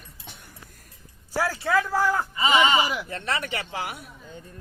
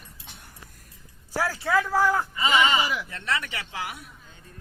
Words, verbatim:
சரி கேட்டு பாக்கலாம் என்னன்னு கேட்பான்.